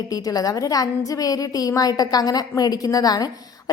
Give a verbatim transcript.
കിട്ടിയിട്ടുള്ളത്. അവരൊരു അഞ്ച് പേര് ടീമായിട്ടൊക്കെ അങ്ങനെ മേടിക്കുന്നതാണ്.